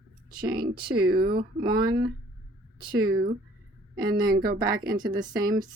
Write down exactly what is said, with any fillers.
chain two, one, two, and then go back into the same